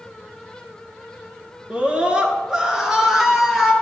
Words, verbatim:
Oh,